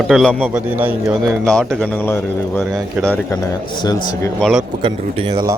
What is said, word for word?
மட்டும் இல்லாமல் பார்த்தீங்கன்னா இங்கே வந்து நாட்டு கண்ணுங்களும் இருக்குது பாருங்கள். கிடாரி கண்ணு சேல்ஸுக்கு, வளர்ப்பு கன்றுக்குட்டிங்க இதெல்லாம்.